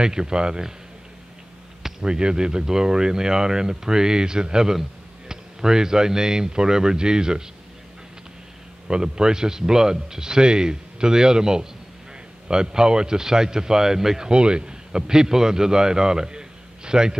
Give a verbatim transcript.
Thank you, Father. We give thee the glory and the honor and the praise in heaven. Praise thy name forever, Jesus, for the precious blood to save to the uttermost, thy power to sanctify and make holy a people unto thine honor. Sanctify